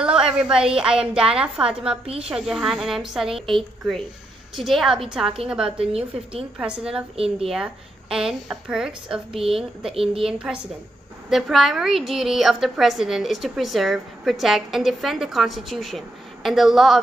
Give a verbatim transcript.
Hello everybody, I am Dana Fatima P. Shahjahan and I'm studying eighth grade. Today I'll be talking about the new fifteenth President of India and perks of being the Indian President. The primary duty of the President is to preserve, protect, and defend the Constitution and the law of